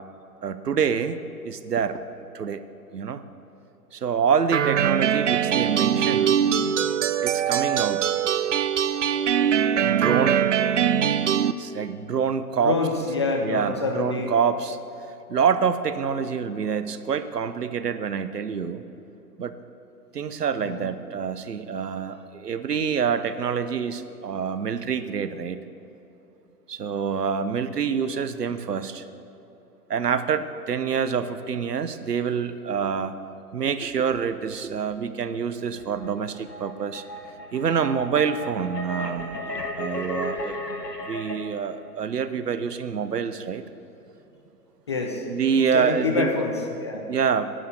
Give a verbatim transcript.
uh, today is there today, you know. So all the technology which they mention, it's coming out. Drone, it's like drone cops, Drones, yeah, drones yeah, are drone very. cops. Lot of technology will be there. It's quite complicated when I tell you, but things are like that. Uh, see, uh, every uh, technology is uh, military grade, right? So uh, military uses them first, and after ten years or fifteen years, they will uh, make sure it is uh, we can use this for domestic purpose. Even a mobile phone. Uh, uh, we uh, earlier we were using mobiles, right? Yes, The uh, still in keypad the phones. Yeah. yeah